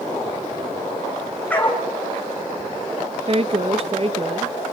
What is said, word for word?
Very good, very good.